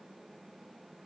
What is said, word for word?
(no speech)